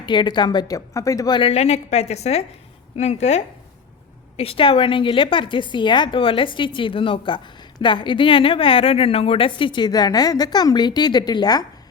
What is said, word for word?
മാറ്റിയെടുക്കാൻ പറ്റും. അപ്പോൾ ഇതുപോലെയുള്ള നെക്ക് പാച്ചസ് നിങ്ങൾക്ക് ഇഷ്ടമാവുകയാണെങ്കിൽ പർച്ചേസ് ചെയ്യുക, അതുപോലെ സ്റ്റിച്ച് ചെയ്ത് നോക്കുക. ഇതാ ഇത് ഞാൻ വേറൊരെണ്ണം കൂടെ സ്റ്റിച്ച് ചെയ്തതാണ്. ഇത് കംപ്ലീറ്റ് ചെയ്തിട്ടില്ല.